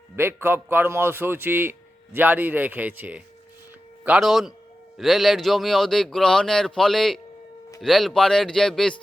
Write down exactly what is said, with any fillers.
বিক্ষোভ কর্মসূচি জারি রেখেছে। কারণ রেলের জমি অধিগ্রহণের ফলে রেলপাড়ের যে